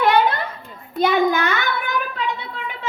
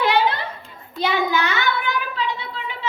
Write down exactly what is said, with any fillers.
ಯಾರು ಎಲ್ಲ